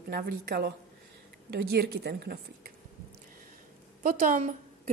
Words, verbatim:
navlíkalo do dírky ten knoflík. Potom